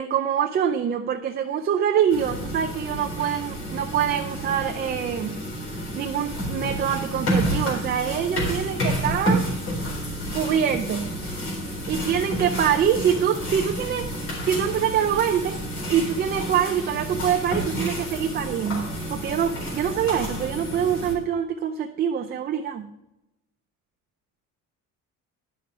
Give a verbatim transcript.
como ocho niños, porque según su religión, tú sabes que ellos no pueden, no pueden usar eh, ningún método anticonceptivo, o sea, ellos tienen que estar cubiertos y tienen que parir. Si tú, si tú tienes, si tú empezaste a los veinte y tú tienes cuarenta y todavía tú puedes parir, tú tienes que seguir pariendo, porque yo no, yo no sabía eso, pero ellos no pueden usar método anticonceptivo, o sea, obligado.